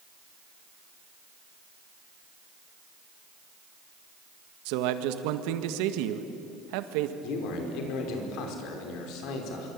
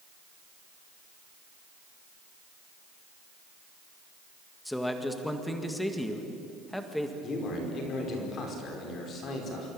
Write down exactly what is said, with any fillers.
So I've just one thing to say to you. Have faith. You are an ignorant imposter, and your science a